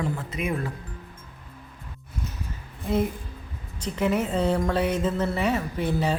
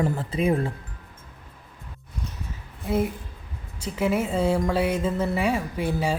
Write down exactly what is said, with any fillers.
അത്രയേ ഉള്ളൂ. ഈ ചിക്കന് നമ്മൾ ഇതിൽ നിന്ന് പിന്നെ